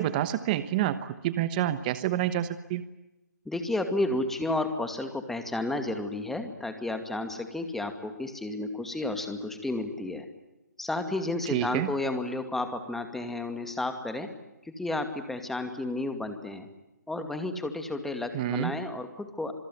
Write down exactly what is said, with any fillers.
बता सकते हैं कि ना खुद की पहचान कैसे बनाई जा सकती है? देखिए, अपनी रुचियों और कौशल को पहचानना ज़रूरी है, ताकि आप जान सकें कि आपको किस चीज़ में खुशी और संतुष्टि मिलती है। साथ ही जिन ठीक है। सिद्धांतों या मूल्यों को आप अपनाते हैं, उन्हें साफ करें, क्योंकि ये आपकी पहचान की नींव बनते हैं। और वहीं छोटे-छोटे लक्ष्य हम्म। बनाएं और खुद को